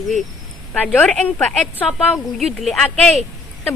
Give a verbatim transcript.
Banjur ing bait sapa guyu delikake